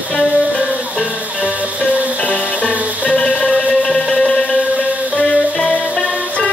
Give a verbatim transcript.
(no speech)